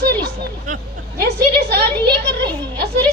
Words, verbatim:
असुरी से ये सीरीज आज ये कर रहे हैं असुरी